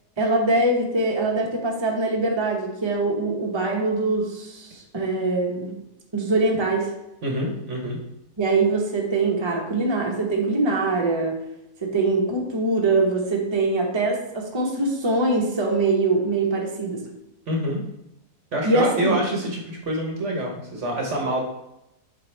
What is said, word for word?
Ela deve ter, ela deve ter passeado na Liberdade, que é o, o, o bairro dos, é, dos orientais. Uhum, uhum. E aí você tem, cara, culinária, você tem culinária, você tem cultura, você tem até as, as construções são meio, meio parecidas. Uhum. Eu acho, E eu, eu assim, acho esse tipo de coisa muito legal. Essa, essa